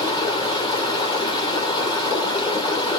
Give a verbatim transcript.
(no speech)